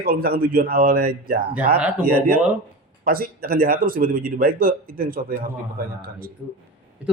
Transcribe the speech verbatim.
kalau misalkan tujuan awalnya jahat, jahat ya dia pasti akan jahat terus tiba-tiba jadi baik tuh, itu yang suatu yang harus Wah, dipertanyakan. Itu